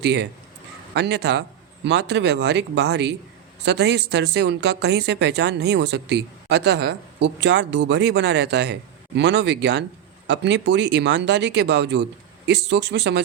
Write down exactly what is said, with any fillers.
है, अन्यथा मात्र व्यवहारिक बाहरी सतही स्तर से उनका कहीं से पहचान नहीं हो सकती। अतः उपचार दूभर ही बना रहता है। मनोविज्ञान अपनी पूरी ईमानदारी के बावजूद इस सूक्ष्म समझ